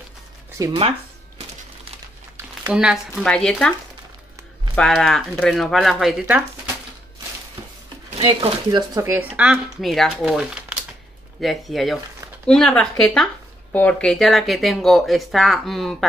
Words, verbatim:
sin más. Unas bayetas para renovar las galletitas. He cogido esto que es... Ah, mira, uy, ya decía yo. Una rasqueta, porque ya la que tengo está mmm,